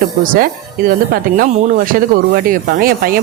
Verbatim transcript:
பூசை. இது வந்து பார்த்திங்கன்னா மூணு வருஷத்துக்கு ஒரு வாட்டி வைப்பாங்க. என் பையன்